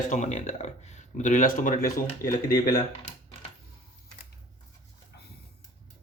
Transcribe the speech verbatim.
ઇલાસ્ટોમરની અંદર આવે. મિત્રો ઇલાસ્ટોમર એટલે શું એ લખી દઈએ પહેલાં.